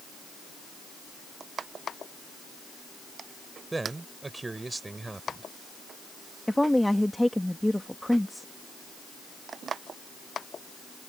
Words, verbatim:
Then, a curious thing happened. If only I had taken the beautiful prince.